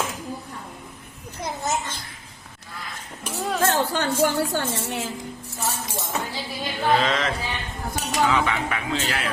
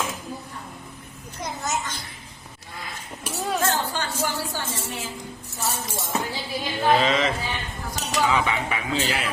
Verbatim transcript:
แค่ไรอ่ะถ้าเอาซ่อนบวงไม่ซ่อนอย่างแม่ซ่อนบวงไม่ใช่ดีให้ซ่อนบวงนะเอาซ่อนบวง อ๋อปังปังมือใหญ่